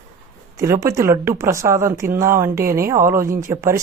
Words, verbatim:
తిరుపతి లడ్డు ప్రసాదం తిందామంటేనే ఆలోచించే పరిస్థితి